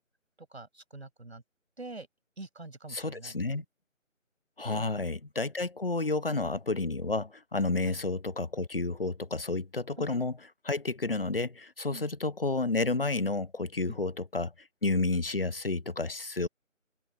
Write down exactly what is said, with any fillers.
とか少なくなって、いい感じかもしそうれないです。ですね。うん。はい。だいたいこうヨガのアプリには、あの瞑想とか呼吸法とかそういったところも入ってくるので、そううん。するとこう寝る前の呼吸うん。法とか、入眠しやすいとか、質